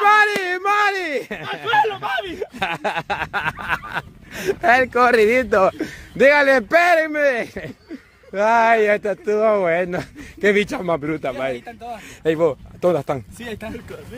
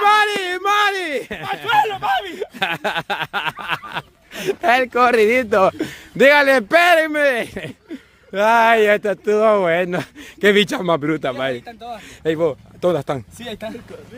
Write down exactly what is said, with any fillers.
¡Mari, Mari! ¡Al suelo, Mari! El corridito. Dígale, espérenme. Ay, esto estuvo bueno. Qué bichas más brutas, Mari. Ahí están todas. Ey, vos, todas están. Sí, ahí están.